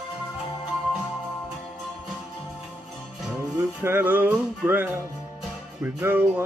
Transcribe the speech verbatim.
On this hallowed ground with no one.